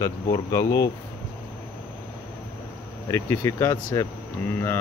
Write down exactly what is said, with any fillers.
Отбор голов, ректификация на